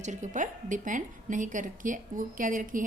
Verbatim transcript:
के ऊपर डिपेंड नहीं कर रखी है। वो क्या दे रखी है,